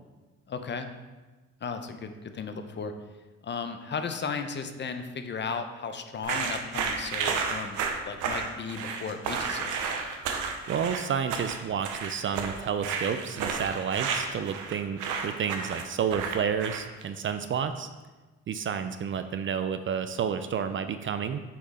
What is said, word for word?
Okay. Oh, that's a good good thing to look for. Um, how do scientists then figure out how strong an upcoming solar storm like might be before it reaches us? Well, scientists watch the sun with telescopes and satellites to look thing, for things like solar flares and sunspots. These signs can let them know if a solar storm might be coming.